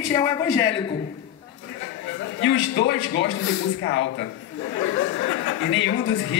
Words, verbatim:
é um evangélico. E os dois gostam de música alta. E nenhum dos